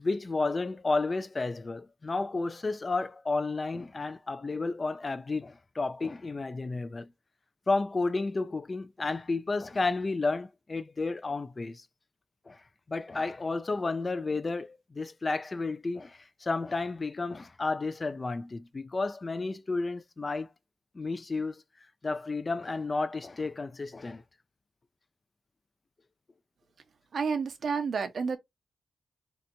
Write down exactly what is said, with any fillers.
which wasn't always feasible. Now courses are online and available on every topic imaginable, from coding to cooking, and people can be learn at their own pace. But I also wonder whether this flexibility sometimes becomes a disadvantage because many students might misuse the freedom and not stay consistent. I understand that, and the